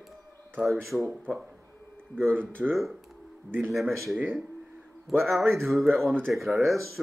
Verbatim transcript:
tabi şu görüntü dinleme şeyi. Ve a'idhu ve onu tekrar et.